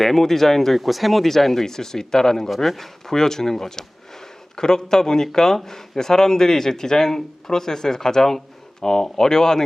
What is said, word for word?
네모 디자인도 있고 세모 디자인도 있을 수 있다라는 거를 보여주는 거죠. 그렇다 보니까 사람들이 이제 디자인 프로세스에서 가장 어, 어려워하는